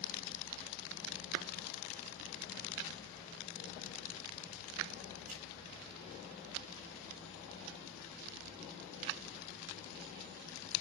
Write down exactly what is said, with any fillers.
(no speech)